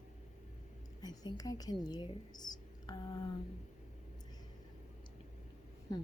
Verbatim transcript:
I think I can use. Um, hmm.